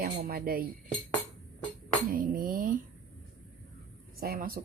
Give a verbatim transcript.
yang memadai. Nah, ini saya masuk